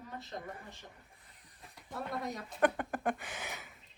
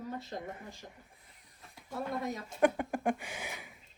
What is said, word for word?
Maşallah maşallah. Vallahi yaptım.